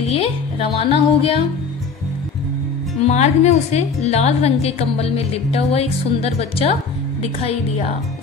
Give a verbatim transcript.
लिए रवाना हो गया। मार्ग में उसे लाल रंग के कंबल में लिपटा हुआ एक सुंदर बच्चा दिखाई दिया।